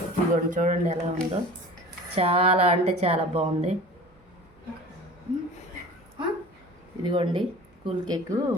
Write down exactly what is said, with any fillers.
ఇదిగోండి చూడండి ఎలా ఉందో, చాలా అంటే చాలా బాగుంది. ఇదిగోండి కూల్ కేకు.